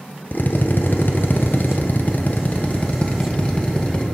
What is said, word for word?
(no speech)